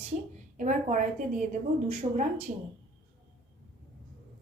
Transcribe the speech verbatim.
এবার কড়াইতে দিয়ে দেব দুশো গ্রাম চিনি।